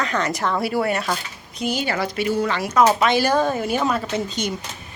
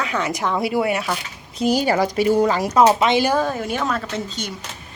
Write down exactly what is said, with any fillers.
อาหารเช้าให้ด้วยนะคะทีนี้เดี๋ยวเราจะไปดูหลังต่อไปเลยวันนี้เรามากันเป็นทีม